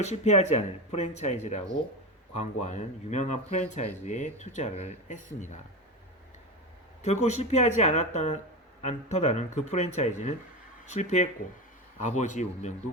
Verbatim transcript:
실패하지 않을 프랜차이즈라고 광고하는 유명한 프랜차이즈에 투자를 했습니다. 결코 실패하지 않았다, 않더라는 그 프랜차이즈는 실패했고 아버지의 운명도